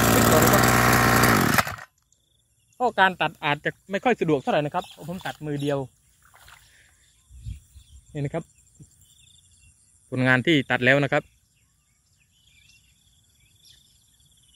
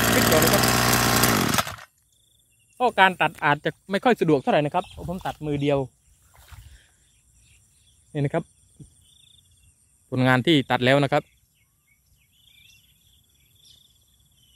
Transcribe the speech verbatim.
ปิดก่อนนะครับก็การตัดอาจจะไม่ค่อยสะดวกเท่าไหร่นะครับผมตัดมือเดียวนี่นะครับผลงานที่ตัดแล้วนะครับ